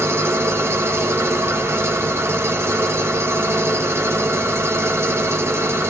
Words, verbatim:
(no speech)